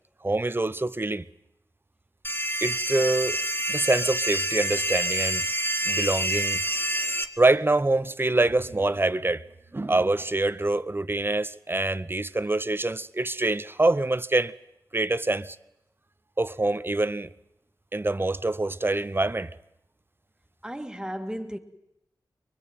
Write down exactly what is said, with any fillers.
Home is also feeling. It's the, the sense of safety, understanding, and belonging. Right now, homes feel like a small habitat, our shared ro- routines, and these conversations. It's strange how humans can create a sense of home even in the most of hostile environment. I have been thinking.